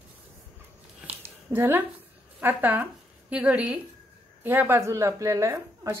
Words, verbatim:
झाला। आता ही घडी ह्या बाजूला आपल्याला अशी